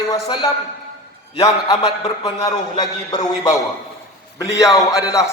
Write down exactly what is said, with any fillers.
wasallam yang amat berpengaruh lagi berwibawa. Beliau adalah